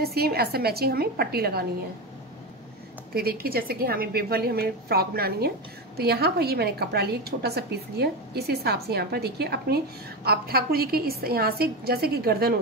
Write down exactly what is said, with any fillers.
Same ऐसा matching हमें पट्टी लगानी है। तो देखिए जैसे कि हमें बेब वाली हमें फ्रॉक बनानी है, तो यहाँ पर ये मैंने कपड़ा लिया, एक छोटा सा पीस लिया, इस हिसाब से यहाँ पर देखिए अपने आप ठाकुर जी के इस यहाँ से जैसे कि गर्दन